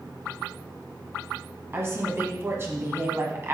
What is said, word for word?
I've seen a big fortune behave like an